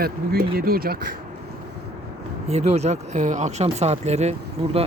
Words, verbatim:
Evet, bugün yedi Ocak. yedi Ocak e, akşam saatleri. Burada